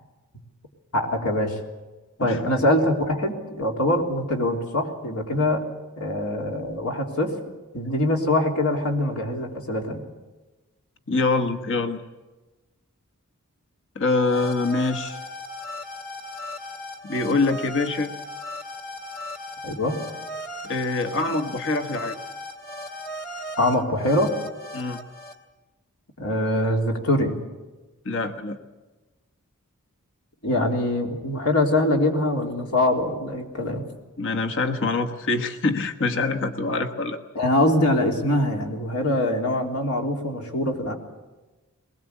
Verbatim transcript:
حقك يا باشا. طيب أنا سألتك واحد يعتبر وأنت جاوبته صح، يبقى كده آه واحد صفر. اديني بس واحد كده لحد ما أجهز لك أسئلة تانية. يلا يلا. آه ماشي. بيقول لك يا باشا، أيوه. آه أعمق بحيرة في العالم. أعمق بحيرة. مم. آه فيكتوريا. لا لا. يعني بحيرة سهلة أجيبها ولا صعبة ولا إيه الكلام؟ ما أنا مش عارف معلوماتك فيه. مش عارف هتبقى عارف ولا لأ. أنا قصدي على اسمها، يعني بحيرة نوعا ما معروفة مشهورة في العالم.